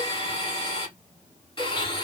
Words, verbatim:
(no speech)